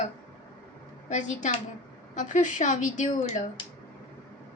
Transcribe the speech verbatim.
Vas-y, t'es un bon. En plus, je suis en vidéo, là.